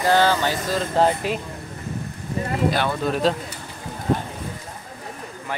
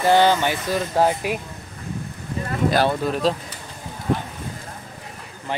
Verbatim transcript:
ಈಗ ಮೈಸೂರು ದಾಟಿ ಯಾವ ಊರಿದು